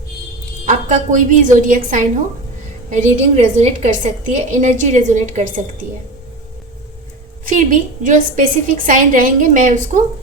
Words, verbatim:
आपका कोई भी ज़ोडिएक साइन हो, रीडिंग रेजोनेट कर सकती है, एनर्जी रेजोनेट कर सकती है। फिर भी जो स्पेसिफिक साइन रहेंगे मैं उसको